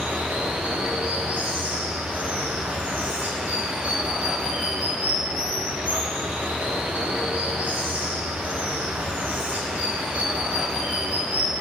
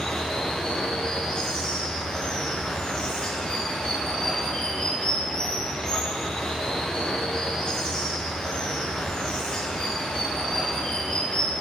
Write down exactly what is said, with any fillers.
(no speech)